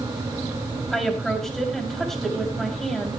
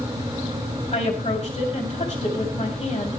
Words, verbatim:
I approached it and touched it with my hand.